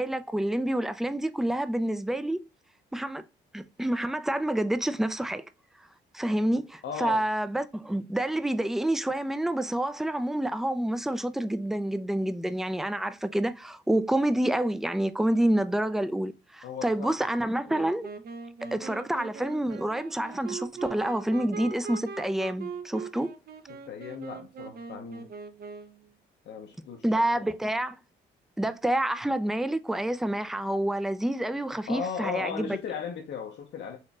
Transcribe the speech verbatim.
لك والليمبي والافلام دي كلها بالنسبه لي محمد محمد سعد ما جددش في نفسه حاجه، فاهمني؟ اه فبس ده اللي بيضايقني شويه منه، بس هو في العموم لا، هو ممثل شاطر جدا جدا جدا يعني، انا عارفه كده، وكوميدي قوي يعني، كوميدي من الدرجه الاولى. هو طيب بص، انا مثلا اتفرجت على فيلم من قريب، مش عارفه انت شفته ولا لا، هو فيلم جديد اسمه ست ايام، شفته؟ ست ايام؟ لا بصراحه، بتاع مين؟ لا ما شفتوش. ده بتاع ده بتاع احمد مالك وآية سماحة، هو لذيذ قوي وخفيف، اه اه انا شفت هيعجبك. الاعلان بتاعه، شفت الاعلان.